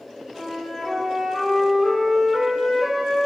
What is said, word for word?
(no speech)